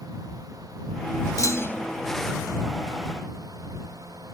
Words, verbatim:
(no speech)